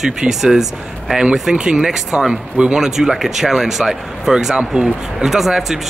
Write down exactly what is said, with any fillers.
two pieces, and we're thinking next time we want to do like a challenge, like for example, and it doesn't have to be